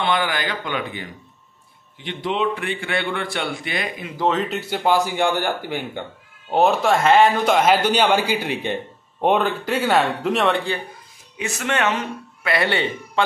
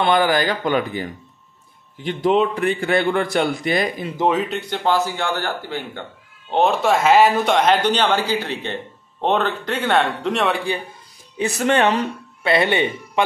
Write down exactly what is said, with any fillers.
हमारा रहेगा पलट गेम, क्योंकि दो ट्रिक रेगुलर चलती है, इन दो ही ट्रिक से पासिंग ज्यादा जाती है भयंकर। और तो है नु तो है दुनिया भर की ट्रिक है, और ट्रिक ना दुनिया भर की है। इसमें हम पहले